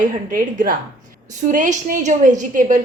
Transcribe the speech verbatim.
Five hundred gram. सुरेशने जो vegetable